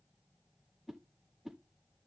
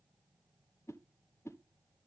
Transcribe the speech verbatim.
(no speech)